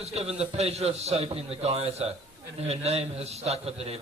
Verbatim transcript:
was given the pleasure of soaping the geyser, and her name has stuck with it ever